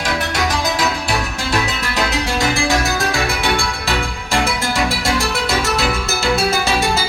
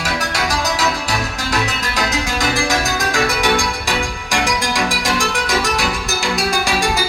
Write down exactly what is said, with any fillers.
(no speech)